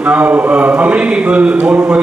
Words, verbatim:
Now, uh, how many people vote for